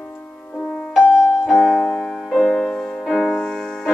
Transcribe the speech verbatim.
(no speech)